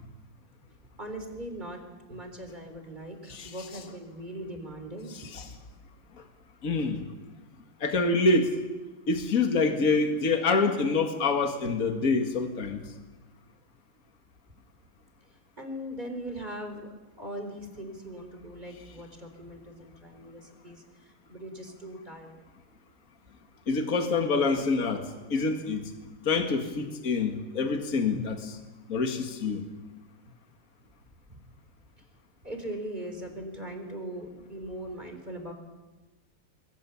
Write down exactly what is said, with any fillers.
Honestly, not much as I would like. Work has been really demanding. Mm, I can relate. It feels like there, there aren't enough hours in the day sometimes. And then you'll have all these things you want to do, like watch documentaries and try new recipes, but you're just too tired. It's a constant balancing act, isn't it? Trying to fit in everything that nourishes you. It really is. I've been trying to be more mindful about